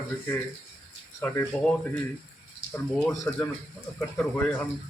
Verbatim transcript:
ਵਿਖੇ ਸਾਡੇ ਬਹੁਤ ਹੀ ਅਨਮੋਲ ਸੱਜਣ ਇਕੱਤਰ ਹੋਏ ਹਨ।